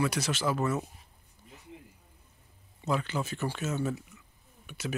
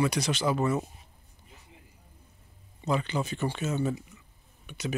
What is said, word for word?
ما تنسوش تابونوا. بارك الله فيكم كامل.